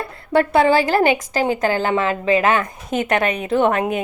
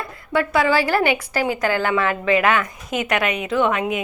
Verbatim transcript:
but ಪರವಾಗಿಲ್ಲ next time ಈ ಥರ ಎಲ್ಲ ಮಾಡಬೇಡ, ಈ ಥರ ಇರು, ಹಾಗೆ